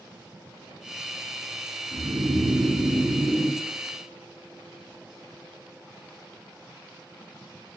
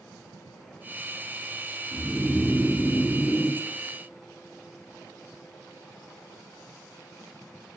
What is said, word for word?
(no speech)